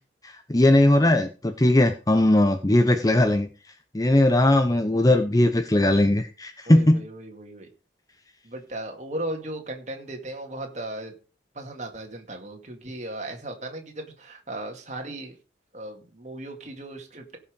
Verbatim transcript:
ये नहीं हो रहा है तो ठीक है, हम वीएफएक्स लगा लेंगे। ये नहीं हो रहा, हम उधर वीएफएक्स लगा लेंगे। वही वही वही वही वही। बट ओवरऑल जो कंटेंट देते हैं वो बहुत अ, पसंद आता है जनता को, क्योंकि अ, ऐसा होता है ना कि जब अ, सारी मूवियों की जो स्क्रिप्ट